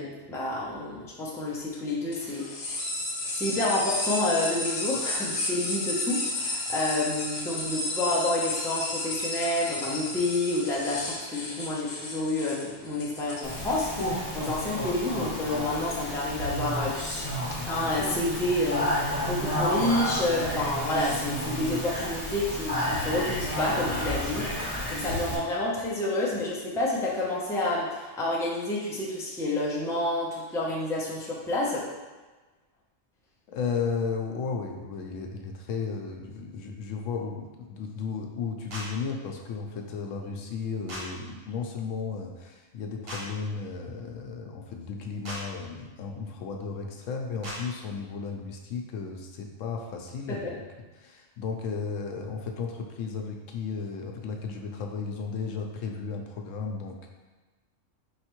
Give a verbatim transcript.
bah, on, je pense qu'on le sait tous les deux, c'est hyper important euh, le jour, c'est limite tout. Euh, donc de pouvoir avoir une expérience professionnelle dans un autre pays ou de la, de la chance, parce que du coup moi j'ai toujours eu euh, mon expérience en France, dans un seul pays, donc euh, normalement ça me permet d'avoir euh, un C V euh, beaucoup plus riche, enfin euh, voilà, c'est des opportunités qui ne se reproduisent pas comme tu l'as dit, donc ça me rend vraiment très heureuse, mais je ne sais pas si tu as commencé à, à organiser, tu sais, tout ce qui est logement, toute l'organisation sur place. Euh, ouais, ouais, ouais, il est, il est très... Euh, je vois où, d'où, où tu veux venir parce que en fait, la Russie, euh, non seulement euh, il y a des problèmes euh, en fait, de climat, euh, une froideur extrême, mais en plus au niveau linguistique, euh, c'est pas facile. Donc, donc euh, en fait, l'entreprise avec, qui, euh, avec laquelle je vais travailler, ils ont déjà prévu un programme. Donc,